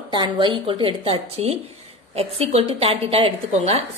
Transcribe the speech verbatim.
tan y equal to எடுத்தாச்சு. x equal to tan theta எடுத்துக்கோங்க.